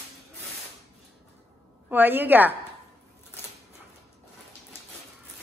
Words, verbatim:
What you got?